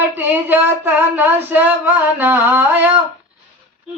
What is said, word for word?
जतन से बनाया